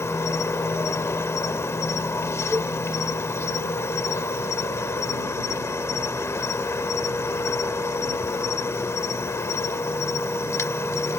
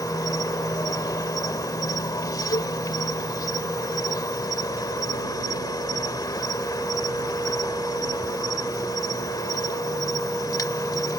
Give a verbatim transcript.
(no speech)